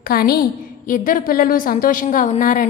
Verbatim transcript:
కానీ ఇద్దరు పిల్లలు సంతోషంగా ఉన్నారని